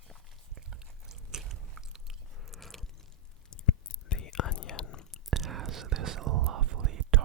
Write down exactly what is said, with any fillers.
The onion has this lovely